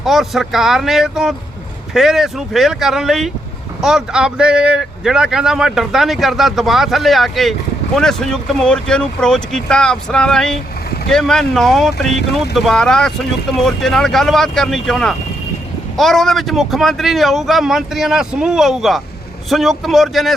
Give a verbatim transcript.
ਔਰ ਸਰਕਾਰ ਨੇ ਇਹ ਤੋਂ ਫਿਰ ਇਸ ਨੂੰ ਫੇਲ ਕਰਨ ਲਈ ਔਰ ਆਪਦੇ ਜਿਹੜਾ ਕਹਿੰਦਾ ਮੈਂ ਡਰਦਾ ਨਹੀਂ ਕਰਦਾ ਦਬਾਅ ਥੱਲੇ ਆ ਕੇ ਉਹਨੇ ਸੰਯੁਕਤ ਮੋਰਚੇ ਨੂੰ ਅਪਰੋਚ ਕੀਤਾ ਅਫਸਰਾਂ ਰਾਹੀਂ ਕਿ ਮੈਂ ਨੌ ਤਰੀਕ ਨੂੰ ਦੁਬਾਰਾ ਸੰਯੁਕਤ ਮੋਰਚੇ ਨਾਲ ਗੱਲਬਾਤ ਕਰਨੀ ਚਾਹੁੰਦਾ ਔਰ ਉਹਦੇ ਵਿੱਚ ਮੁੱਖ ਮੰਤਰੀ ਨਹੀਂ ਆਊਗਾ, ਮੰਤਰੀਆਂ ਦਾ ਸਮੂਹ ਆਊਗਾ। ਸੰਯੁਕਤ ਮੋਰਚੇ ਨੇ